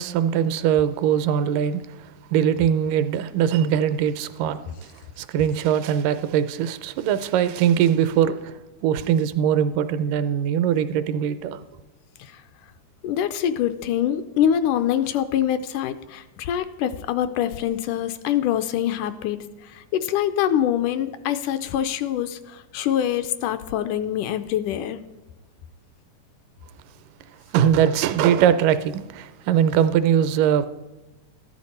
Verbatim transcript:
sometimes uh, goes online. Deleting it doesn't guarantee it's gone. Screenshot and backup exist. So that's why thinking before posting is more important than you know regretting later. That's a good thing. Even online shopping website track pref- our preferences and browsing habits. It's like the moment I search for shoes, shoe ads start following me everywhere. And that's data tracking. I mean, companies uh,